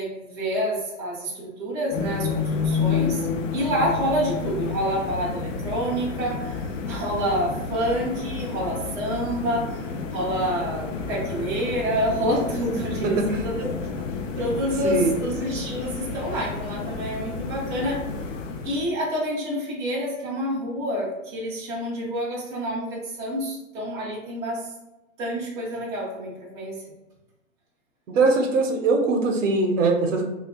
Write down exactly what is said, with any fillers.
ver as, as estruturas, né, as construções, e lá rola de tudo, rola balada eletrônica, rola funk, rola samba, rola tecneira, rola tudo, gente, todo, todos os, os estilos estão lá, então lá também é muito bacana. E a Tolentino Figueiras, que é uma rua que eles chamam de Rua Gastronômica de Santos, então ali tem bastante coisa legal também para conhecer. Interessante, interessante. Eu curto, assim, é, essas